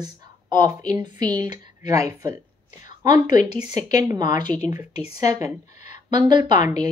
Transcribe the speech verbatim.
of Enfield Rifle. On twenty-second March eighteen fifty-seven, Mangal Pandey